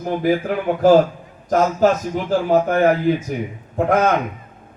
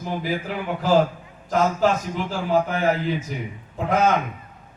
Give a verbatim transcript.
બે ત્રણ વખત ચાલતા સિગોતર માતાએ આવીએ છીએ. પઠાણ